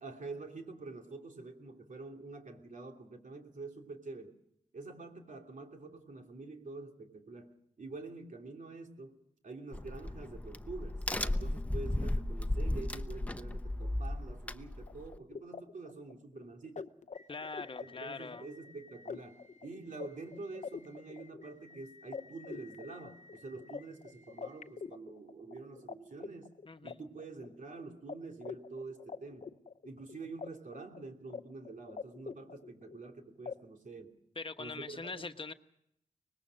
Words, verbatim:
Ajá, es bajito, pero en las fotos se ve como que fuera un, un acantilado completamente, se ve súper chévere. Esa parte para tomarte fotos con la familia y todo es espectacular. Igual en el camino a esto hay unas granjas de tortugas, entonces puedes ir a conocer y ahí puedes toparlas, subirte, todo, porque pues las tortugas son súper mansitas. Claro, entonces, claro. Es espectacular. Y la, dentro de eso también hay una parte que es, hay túneles de lava, o sea, los túneles que se formaron pues cuando volvieron las erupciones, uh-huh. y tú puedes entrar a los túneles y ver todo este tema. Inclusive hay un restaurante dentro de un túnel de lava, entonces es una parte espectacular que tú puedes conocer. Pero cuando mencionas el túnel